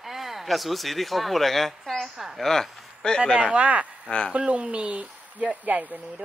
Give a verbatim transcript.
ก็สูสีที่เขาพูดอะไรไงใช่ค่ะแสดงว่าคุณลุงมีเยอะใหญ่กว่านี้ด้วย